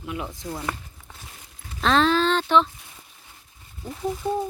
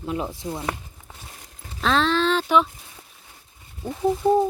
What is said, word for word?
มาเลาะสวนอ้าโตโอ้โห